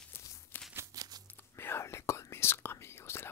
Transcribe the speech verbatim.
Me hablé con mis amigos de la